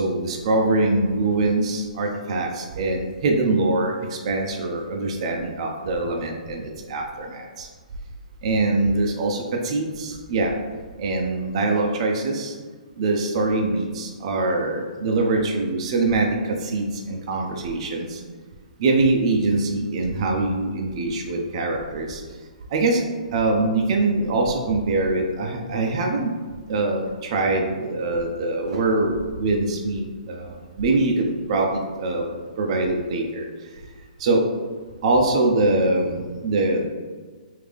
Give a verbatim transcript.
So discovering ruins, artifacts, and hidden lore expands your understanding of the lament and its aftermaths. And there's also cutscenes, yeah, and dialogue choices. The story beats are delivered through cinematic cutscenes and conversations, giving you agency in how you engage with characters. I guess um, you can also compare it. I, I haven't uh, tried uh, the Where Winds Meet. Uh, maybe you could probably uh, provide it later. So also the the